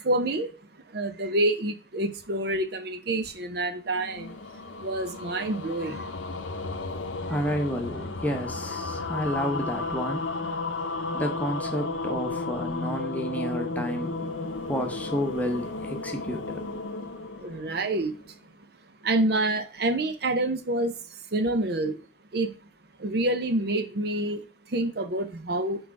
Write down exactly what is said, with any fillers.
For me, uh, the way it explored communication and time was mind blowing. Arrival, yes, I loved that one. The concept of uh, non-linear time was so well executed. Right. And my Amy Adams was phenomenal. It really made me think about how